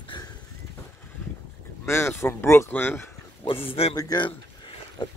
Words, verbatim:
Man's from Brooklyn. What's his name again?